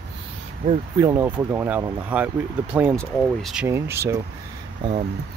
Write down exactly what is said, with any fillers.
we're, we don't know if we're going out on the high. We, the plans always change, so um,